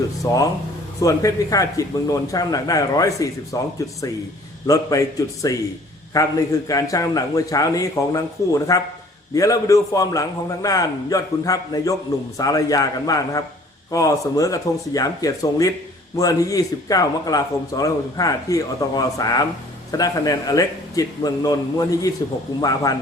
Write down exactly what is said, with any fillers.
จุดสองส่วนเพชรพิฆาตจิตเมืองนนท์ชั่งน้ำหนักได้ หนึ่งร้อยสี่สิบสองจุดสี่ ลดไป จุดสี่ ครับนี่คือการชั่งน้ำหนักเมื่อเช้านี้ของทั้งคู่นะครับเดี๋ยวเราไปดูฟอร์มหลังของทางด้านยอดขุนทัพในยกหนุ่มสารยากันบ้างนะครับก็เสมอกับธงสยามเกียรติทรงฤทธิ์เมื่อวันที่ยี่สิบเก้ามกราคมสองพันห้าร้อยหกสิบห้าที่อตกสามชนะคะแนนอเล็กจิตเมืองนนท์เมื่อวันที่ยี่สิบหกกุมภาพันธ์